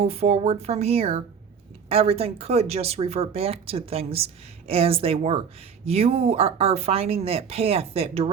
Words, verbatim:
move forward from here, everything could just revert back to things as they were. You are, are finding that path, that direction.